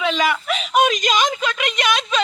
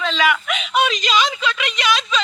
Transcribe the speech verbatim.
ಅವ್ರು ಯಾನ್ ಕೊಟ್ರೆ ಯಾನ್